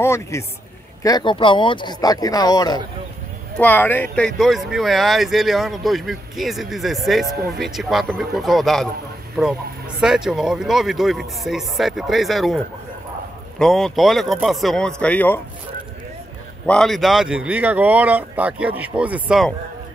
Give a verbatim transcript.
Onix. Quer comprar Onix? Está aqui na hora. quarenta e dois mil reais. Ele é ano dois mil e quinze, dezesseis, com vinte e quatro mil quilômetros rodados. Pronto. sete um nove, nove dois dois seis, sete três zero um. Pronto. Olha como passa o Onix aí, ó. Qualidade. Liga agora. Tá aqui à disposição.